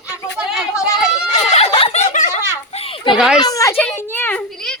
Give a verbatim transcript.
So guys,